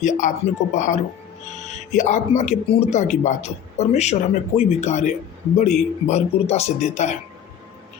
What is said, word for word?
या आत्मिक उपहार हो या आत्मा की पूर्णता की बात हो, परमेश्वर हमें कोई भी कार्य बड़ी भरपूरता से देता है।